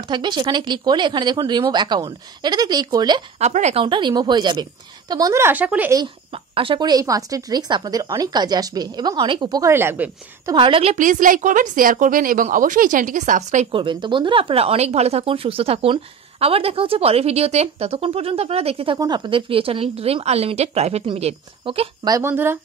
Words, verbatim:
থাকবে, সেখানে ক্লিক করলে এখানে দেখুন রিমুভ অ্যাকাউন্ট, এটাতে ক্লিক করলে আপনার অ্যাকাউন্টটা রিমুভ হয়ে যাবে। তো বন্ধুরা আশা করি এই আশা করি এই পাঁচটি ট্রিক্স আপনাদের অনেক কাজে আসবে এবং অনেক উপকারে লাগবে। তো ভালো লাগলে প্লিজ লাইক করবেন, শেয়ার করবেন এবং অবশ্যই এই চ্যানেলটিকে সাবস্ক্রাইব করবেন। তো বন্ধুরা আপনারা অনেক ভালো থাকুন, সুস্থ থাকুন, আবার দেখা হচ্ছে পরের ভিডিওতে। ততক্ষণ পর্যন্ত আপনারা দেখতে থাকুন আপনাদের প্রিয় channel dream unlimited private limited. Okay, by বন্ধুরা।